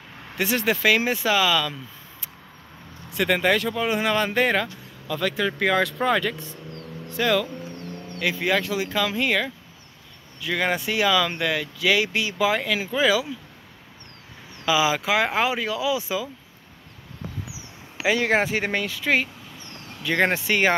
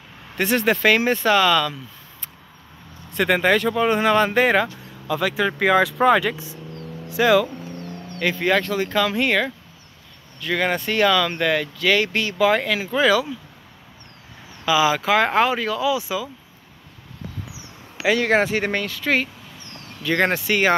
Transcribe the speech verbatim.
This is the famous um, setenta y ocho Pueblos Una Bandera of Hector P R's projects. So if you actually come here, you're gonna see um, the J B Bar and Grill, uh, car audio also, and you're gonna see the main street. You're gonna see uh,